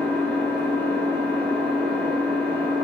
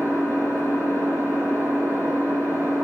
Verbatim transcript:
(no speech)